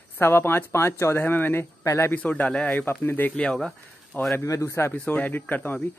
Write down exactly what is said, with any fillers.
सवा पाँच पाँच चौदह में मैंने पहला एपिसोड डाला है, आई होप आपने देख लिया होगा। और अभी मैं दूसरा एपिसोड एडिट करता हूँ अभी।